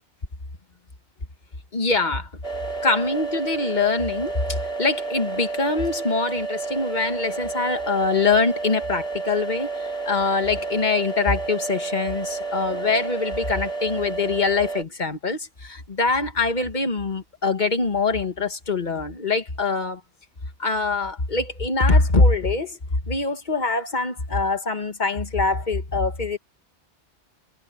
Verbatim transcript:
Yeah, coming to the learning, like it becomes more interesting when lessons are uh, learned in a practical way, uh, like in a interactive sessions uh, where we will be connecting with the real life examples. Then I will be mm, uh, getting more interest to learn. Like uh, uh, like in our school days, we used to have some uh, some science lab, phy- uh, physics